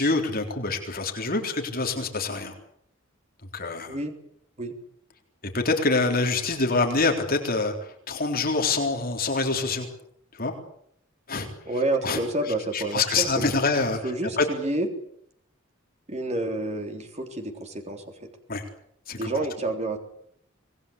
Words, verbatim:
Tout d'un coup, bah, je peux faire ce que je veux puisque de toute façon il se passe rien. Donc, heu Oui, oui. et peut-être que la la justice devrait amener à peut-être, heu, trente jours sans sans réseaux sociaux, tu vois? Ouais, un truc comme ça, bah, ça Je pourrait pense que marcher, ça hein. amènerait, Il heu, faut en juste fait qu'il y ait une, heu, il faut qu'il y ait des conséquences, en fait. Ouais, c'est Les gens, ils complètement carburent à